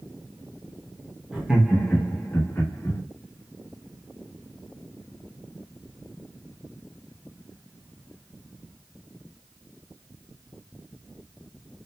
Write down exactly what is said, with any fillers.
(no speech)